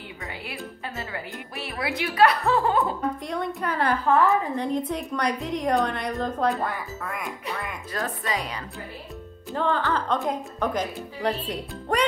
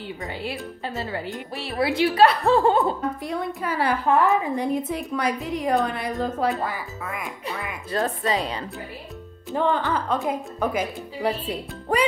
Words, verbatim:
right? And then ready. Wait, where'd you go? I'm feeling kind of hot, and then you take my video and I look like wah, wah, wah. Just saying. Ready? No, uh, okay, okay. Three. Let's see. Wait.